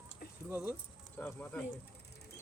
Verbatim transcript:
బాబు